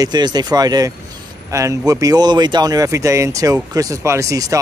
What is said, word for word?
Thursday, Friday, and we'll be all the way down here every day until Christmas by the Sea starts.